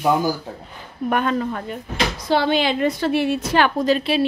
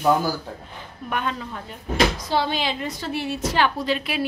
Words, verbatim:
বাহান্ন হাজার টাকা বাহান্ন হাজার। সো আমি অ্যাড্রেসটা দিয়ে দিচ্ছি আপুদেরকে।